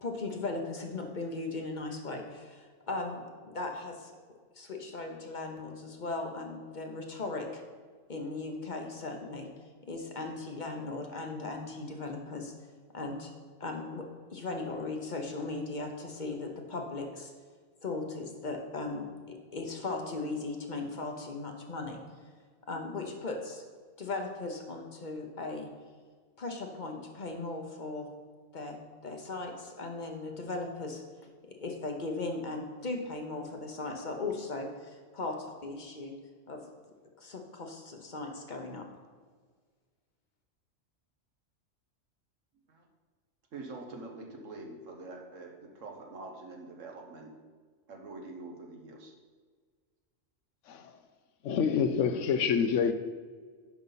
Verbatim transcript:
property developers have not been viewed in a nice way. Um, that has switched over to landlords as well, and the rhetoric in the U K certainly is anti-landlord and anti-developers, and um, you've only got to read social media to see that the public's thought is that um, it's far too easy to make far too much money, um, which puts developers onto a pressure point to pay more for their, their sites, and then the developers, if they give in and do pay more for their sites, are also part of the issue of costs of sites going up. Who's ultimately to blame for the, uh, the profit margin in development eroding over the years? I think both Trish and Jay